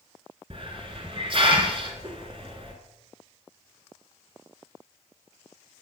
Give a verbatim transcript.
(no speech)